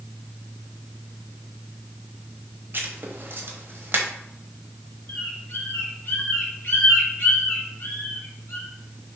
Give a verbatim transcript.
(no speech)